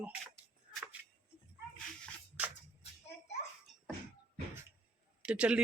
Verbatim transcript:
ਤੇ ਚੱਲੀ